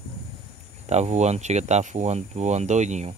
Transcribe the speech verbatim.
Tá voando, chega a tá voando, voando doidinho.